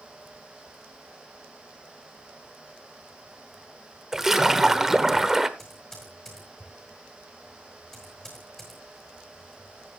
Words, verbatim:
(no speech)